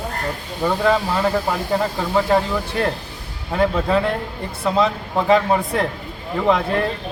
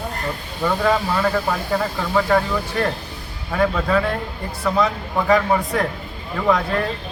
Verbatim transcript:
વડોદરા મહાનગરપાલિકાના કર્મચારીઓ છે અને બધાને એક સમાન પગાર મળશે એવું આજે